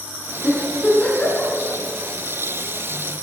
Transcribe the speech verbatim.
(no speech)